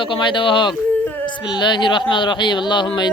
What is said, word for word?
কমাই দেওয়া হোক। বিসমিল্লাহির রহমানির রহিম। আল্লাহুম্মা